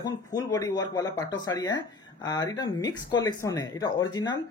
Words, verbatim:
দেখুন ফুল body work वाला पाटो शाड़ी है और इटा मिक्स कलेक्शन है, इटा ओरिजिनल